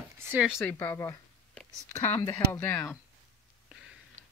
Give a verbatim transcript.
Seriously, Bubba, calm the hell down.